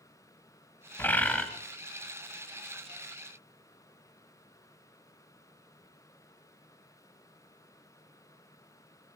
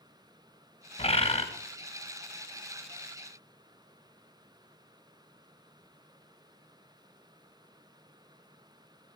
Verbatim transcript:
(no speech)